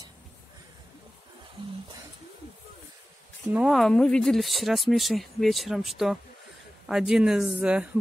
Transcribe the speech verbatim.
Ну, а мы видели вчера с Мишей вечером, что один из